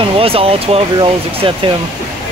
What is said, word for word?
was all twelve year olds except him.